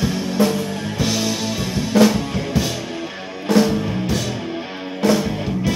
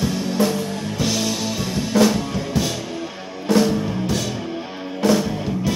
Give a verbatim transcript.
(no speech)